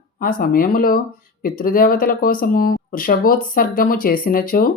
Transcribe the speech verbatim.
ఆ సమయములో పితృదేవతల కోసము వృషభోత్సర్గము చేసినచో